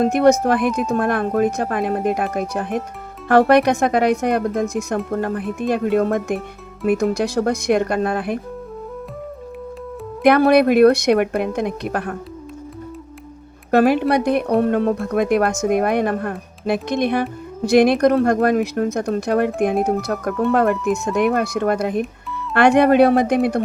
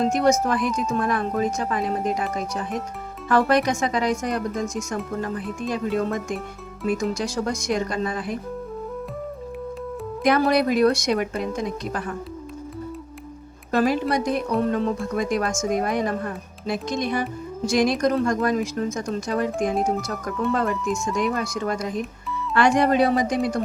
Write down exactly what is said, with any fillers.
कोणती वस्तू आहे जी तुम्हाला आंघोळीच्या पाण्यामध्ये टाकायची आहेत. हा उपाय कसा करायचा याबद्दलची संपूर्ण माहिती या व्हिडिओमध्ये मी तुमच्यासोबत शेअर करणार आहे, त्यामुळे व्हिडिओ शेवटपर्यंत नक्की पहा. कमेंटमध्ये ओम नमो भगवते वासुदेवाय नमः नक्की लिहा, जेणेकरून भगवान विष्णूंचा तुमच्यावरती आणि तुमच्या कुटुंबावरती सदैव आशीर्वाद राहील. आज या व्हिडिओमध्ये मी